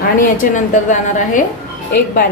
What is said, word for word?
आणि याच्यानंतर जाणार आहे एक बारीक